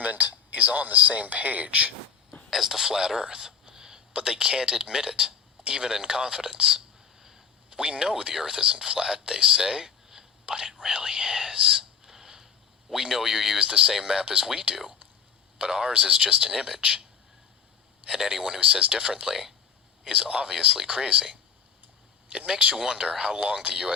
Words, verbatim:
is on the same page as the flat earth, but they can't admit it, even in confidence. We know the earth isn't flat, they say, but it really is. We know you use the same map as we do, but ours is just an image. And anyone who says differently is obviously crazy. It makes you wonder how long the U S